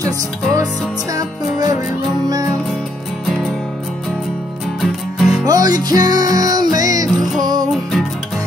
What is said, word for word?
just force a temporary romance. Oh, you can't make a whole.